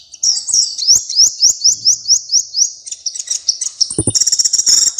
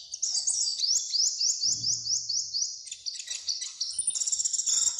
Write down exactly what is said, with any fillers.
(no speech)